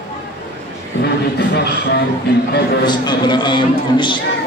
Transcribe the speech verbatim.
وبيتفخر بالقبر أبراهام